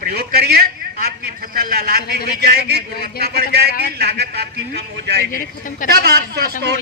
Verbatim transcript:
प्रयोग करिए, आपकी फसल लाल भी जाएगी, गुणवत्ता बढ़ जाएगी, लागत आपकी कम हो जाएगी, तब आप स्वस्थ हो